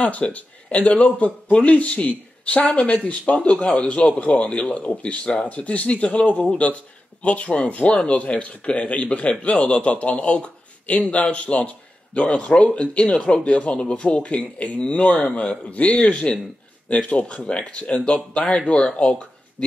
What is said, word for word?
het. En er lopen politie, samen met die spandoekhouders, lopen gewoon op die straat. Het is niet te geloven hoe dat, wat voor een vorm dat heeft gekregen. En je begrijpt wel dat dat dan ook in Duitsland door een groot, in een groot deel van de bevolking enorme weerzin heeft opgewekt. En dat daardoor ook